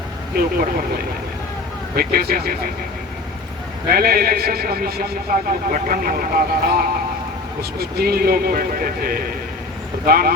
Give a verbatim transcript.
ऊपर वैसे पहले इलेक्शन कमीशन का जो गठन होता था उसमें तीन लोग बैठते थे, प्रधान